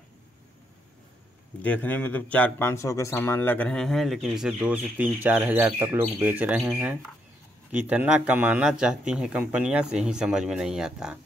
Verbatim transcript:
देखने में तो चार पाँच सौ के सामान लग रहे हैं, लेकिन इसे दो से तीन चार हज़ार तक लोग बेच रहे हैं। कितना कमाना चाहती हैं कंपनियां से ही समझ में नहीं आता।